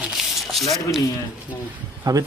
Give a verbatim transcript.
Light भी नहीं है अभी।